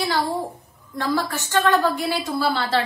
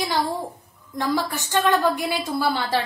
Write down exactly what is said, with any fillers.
ನಾವು ನಮ್ಮ ಕಷ್ಟಗಳ ಬಗ್ಗೆನೇ ತುಂಬಾ ಮಾತಾಡ್ತೀವಿ.